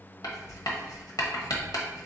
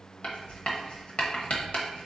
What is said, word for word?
(no speech)